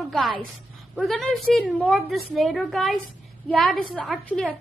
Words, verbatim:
Guys, we're gonna see more of this later, guys. Yeah, this is actually a